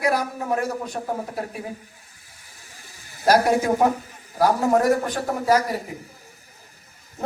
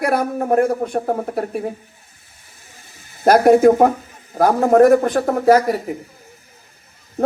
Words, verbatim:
ರಾಮನ ಮರ್ಯಾದೆ ಪುರುಷೋತ್ತಮ ಅಂತ ಕರಿತೀವಿ? ಯಾಕೆ ಕರಿತೀವಪ್ಪ? ರಾಮನ ಮರ್ಯಾದೆ ಪುರುಷೋತ್ತಮ ಅಂತ ಯಾಕೆ ಕರಿತೀವಿ?